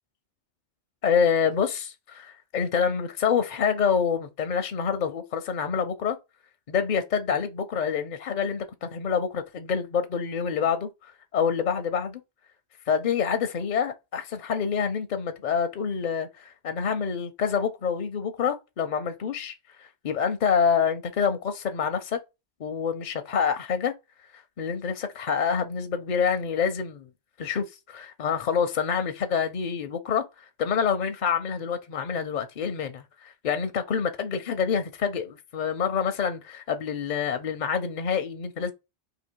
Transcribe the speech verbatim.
آه بص، انت لما بتسوف حاجة وما بتعملهاش النهاردة وتقول خلاص انا هعملها بكرة، ده بيرتد عليك بكرة، لان الحاجة اللي انت كنت هتعملها بكرة تتأجل برضو اليوم اللي بعده او اللي بعد بعده. فدي عادة سيئة. احسن حل ليها ان انت اما تبقى تقول آه، انا هعمل كذا بكرة ويجي بكرة، لو ما عملتوش يبقى انت انت كده مقصر مع نفسك ومش هتحقق حاجة من اللي انت نفسك تحققها بنسبة كبيرة. يعني لازم تشوف، انا خلاص انا هعمل الحاجة دي بكرة، طب ما انا لو ما ينفع اعملها دلوقتي ما اعملها دلوقتي، ايه المانع؟ يعني انت كل ما تأجل الحاجة دي هتتفاجئ في مرة مثلا قبل ال- قبل الميعاد النهائي ان انت لازم